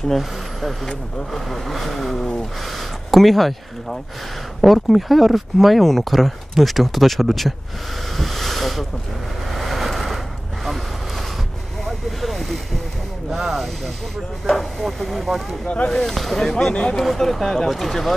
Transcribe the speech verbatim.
Ne. Cu Mihai. Mihai? Ori cu Mihai, ori mai e unul care, nu știu, tot așa duce. Da, da.